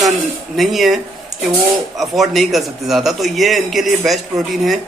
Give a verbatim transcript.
नहीं है कि वो अफोर्ड नहीं कर सकते ज़्यादा, तो ये इनके लिए बेस्ट प्रोटीन है।